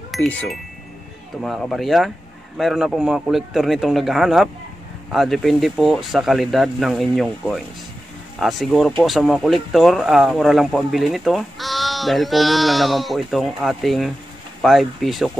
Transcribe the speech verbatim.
piso. Ito mga kabarya, mayroon na po mga kolektor nitong naghahanap. Uh, depende po sa kalidad ng inyong coins. Uh, siguro po sa mga kolektor, uh, mura lang po ang bili nito. Dahil common lang naman po itong ating five piso coin.